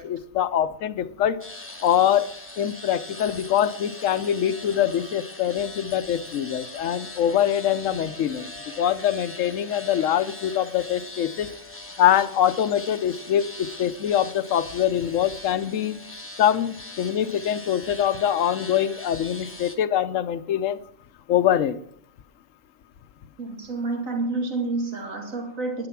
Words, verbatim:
is the often difficult or impractical because which can be lead to the disappearance in the test results and overhead and the maintenance because the maintaining of the large suite of the test cases and automated script especially of the software involved can be some significant sources of the ongoing administrative and the maintenance overhead. Yeah, so my conclusion is uh, software